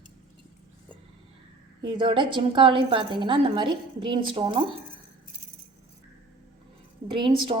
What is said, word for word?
இதோட ஜிம்காலையும் பார்த்தீங்கன்னா இந்த மாதிரி க்ரீன் ஸ்டோனும் க்ரீன் ஸ்டோன்